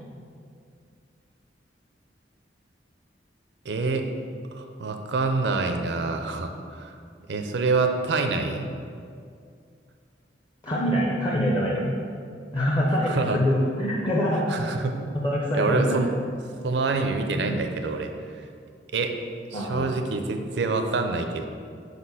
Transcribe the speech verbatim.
えー、わかんないな。え、それは体内？体内、体内じゃないの？体内働く働くいや、俺そ、細胞じゃないの？そのアニメ見てないんだけど、俺。え、正あ直全然わかんないけど。